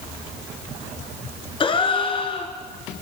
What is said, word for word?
(no speech)